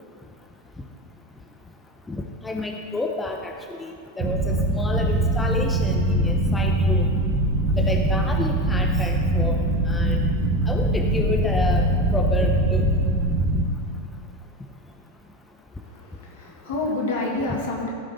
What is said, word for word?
I might go back actually. There was a smaller installation in a side room that I barely had time for, and I want to give it a proper look. Oh, good idea. Some